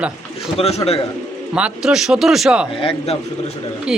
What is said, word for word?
সতেরোশো টাকা মাত্র সতেরোশো একদম সতেরোশো টাকা।